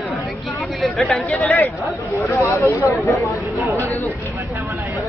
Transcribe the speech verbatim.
टंकी भी ले